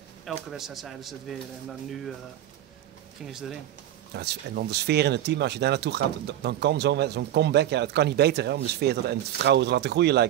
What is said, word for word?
Elke wedstrijd zeiden ze het weer en dan nu uh, gingen ze erin. Ja, het is, en dan de sfeer in het team, als je daar naartoe gaat, dan kan zo'n zo'n comeback, ja, het kan niet beter hè, om de sfeer te, en het vertrouwen te laten groeien lijkt.